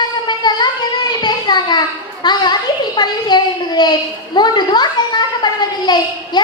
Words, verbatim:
என்றெல்லாம் எதிரில் பேசினாங்க. நாங்கள் அதிசயப்படி செய்ய விரும்புகிறேன். மூன்று துவாக்கள் மறக்கப்படுவதில்லை.